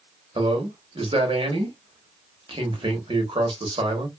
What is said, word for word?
Hello? Is that Annie? Came faintly across the silence.